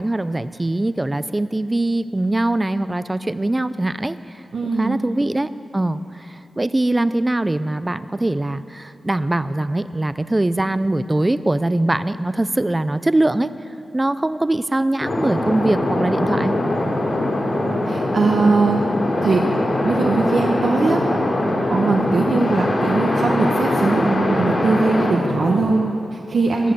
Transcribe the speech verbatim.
những hoạt động giải trí như kiểu là xem tivi cùng nhau này, hoặc là trò chuyện với nhau chẳng hạn ấy, cũng khá là thú vị đấy. Ờ. Vậy thì làm thế nào để mà bạn có thể là đảm bảo rằng ấy là cái thời gian buổi tối của gia đình bạn ấy nó thật sự là nó chất lượng ấy, nó không có bị sao nhãng bởi công việc hoặc là điện thoại? Ờ, thì ví dụ như khi ăn tối á, bọn mình kiểu như là kiểu không được phép sử dụng tivi, điện thoại luôn. Khi ăn